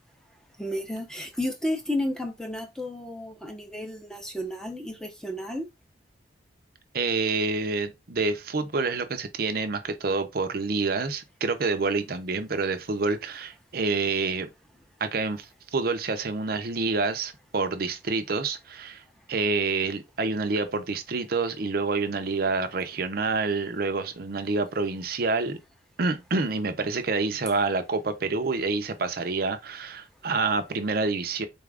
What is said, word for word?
Mira, ¿y ustedes tienen campeonatos a nivel nacional y regional? Eh, de fútbol es lo que se tiene más que todo por ligas, creo que de vóley también, pero de fútbol, eh, acá en fútbol se hacen unas ligas por distritos. Eh, hay una liga por distritos y luego hay una liga regional, luego es una liga provincial y me parece que de ahí se va a la Copa Perú y de ahí se pasaría a Primera División.